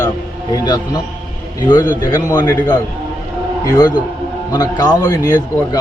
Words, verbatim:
ఏం చేస్తున్నాం. ఈరోజు జగన్మోహన్ రెడ్డి గారు ఈరోజు మన కావలి నియోజకవర్గ